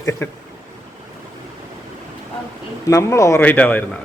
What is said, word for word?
നമ്മൾ over weight ആവായിരുന്ന